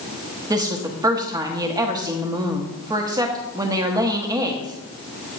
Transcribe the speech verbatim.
This was the first time he had ever seen the moon, for except when they are laying eggs,